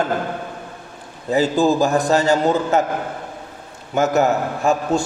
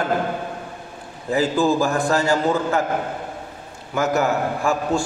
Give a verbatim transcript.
yaitu bahasanya murtad, maka hapus